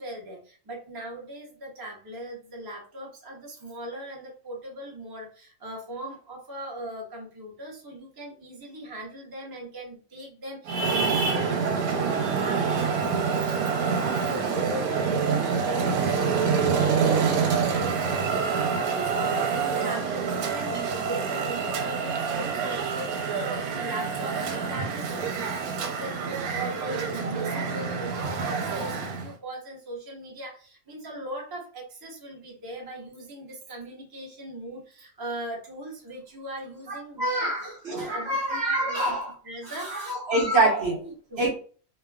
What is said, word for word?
fell there. But nowadays the tablets, the laptops are the smaller and the portable more uh, form of a uh, computer, so you can easily handle them and can take them tablets can get the information and the resources of the laptop. That is with video calls or listening to music, video calls and social media, means a lot of access will be there by using this communication mood uh, tools which you are using here or other people are using as a Exactly. tool.